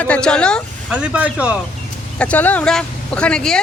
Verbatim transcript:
তা চলো তা চলো আমরা ওখানে গিয়ে